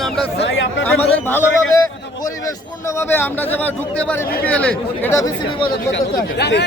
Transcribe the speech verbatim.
আমরা আমাদের ভালোভাবে পরিবেশ পূর্ণভাবে আমরা যেভাবে ঢুকতে পারি বিপিএল এ এটা বিসিবি বলে করতে চাই।